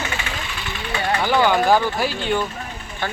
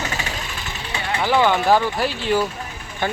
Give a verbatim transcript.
હાલો અંધારું થઈ ગયું.